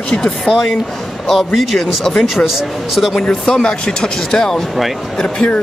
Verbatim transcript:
actually define uh, regions of interest so that when your thumb actually touches down, right, it appears